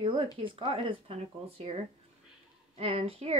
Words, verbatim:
You look, he's got his pentacles here. And here